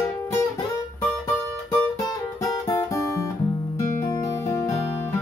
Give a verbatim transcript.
(no speech)